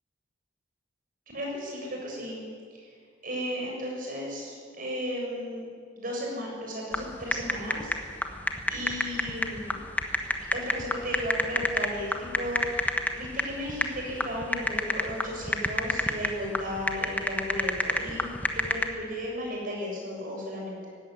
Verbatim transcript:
Creo que sí, creo que sí. Eh, entonces, em, dos semanas, o sea, entonces tres semanas. Y mm, otra cosa que te iba a preguntar es, tipo, viste que me dijiste que Estados Unidos te cobra ochocientos ida y vuelta, el viaje boleto, y tipo incluye maleta y eso, o solamente.